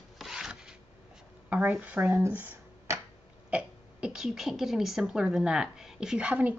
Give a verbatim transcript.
All right, friends, it, it, you can't get any simpler than that. If you have any